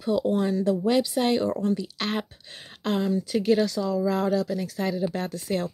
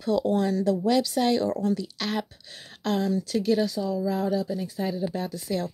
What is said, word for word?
put on the website or on the app um, to get us all riled up and excited about the sale